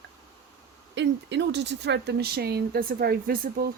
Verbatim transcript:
in, in order to thread the machine, there's a very visible